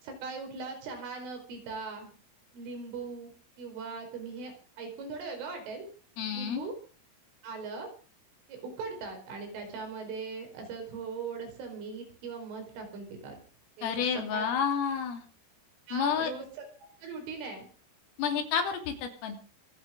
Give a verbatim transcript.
सकाळी उठला चहा न पिता लिंबू किंवा तुम्ही हे ऐकून थोडं वेगळं वाटेल. हं. लिंबू, आलं ते उकडतात आणि त्याच्यामध्ये असं थोडंसं मीठ किंवा मध टाकून पितात. ते अरे सकाळ वाह! हा मग रोज सकाळचं रुटीन आहे. मग हे का बरं पितात पण?